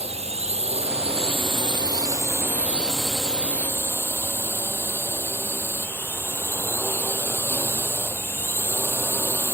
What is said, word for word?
(no speech)